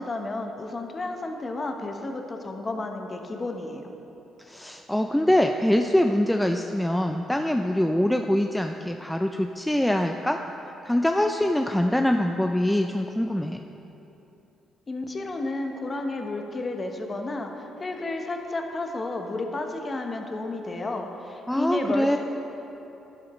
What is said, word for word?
다면 우선 토양 상태와 배수부터 점검하는 게 기본이에요. 어, 근데 배수에 문제가 있으면 땅에 물이 오래 고이지 않게 바로 조치해야 할까? 당장 할 수 있는 간단한 방법이 좀 궁금해. 임시로는 고랑에 물기를 내주거나 흙을 살짝 파서 물이 빠지게 하면 도움이 돼요. 아, 비닐 그래.